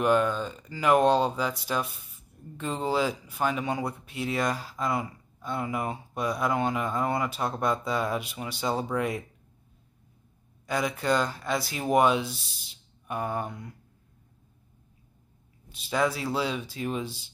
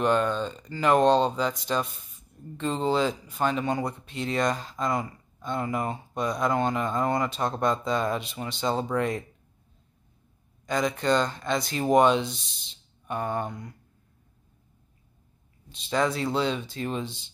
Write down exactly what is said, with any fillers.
uh, know all of that stuff, Google it, find them on Wikipedia. I don't, I don't know, but I don't wanna, I don't wanna talk about that. I just wanna celebrate Etika as he was, um, just as he lived. He was